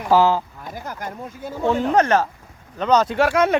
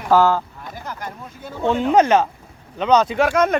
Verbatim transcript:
ആ ഒന്നുമല്ല പ്ലാസ്റ്റിക് ഇറക്കാനല്ലേ